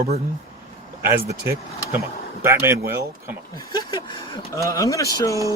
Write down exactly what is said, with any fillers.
Warburton as the Tick? Come on. Batman Well? Come on. uh, I'm going to show